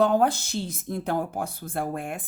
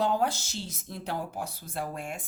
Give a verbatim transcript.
igual a x. Então, eu posso usar o S